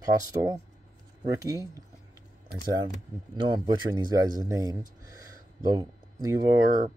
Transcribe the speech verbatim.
Postal rookie. Like I said, I know I'm butchering these guys' names. The Leivor